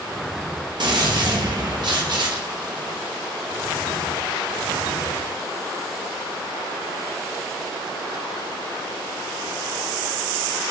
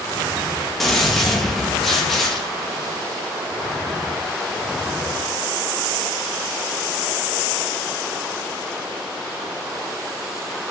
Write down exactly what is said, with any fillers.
(no speech)